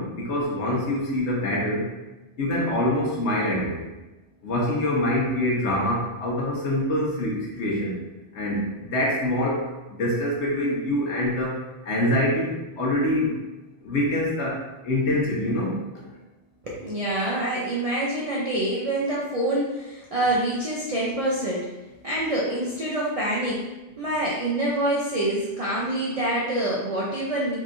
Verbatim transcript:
because once you see the pattern, you can almost smile at it. Watching your mind create drama out of a simple si- situation, and that small distance between you and the anxiety already weakens the intensity, you know. Yeah, I imagine a day when the phone uh, reaches ten percent and uh, instead of panic, my inner voice says calmly that uh, whatever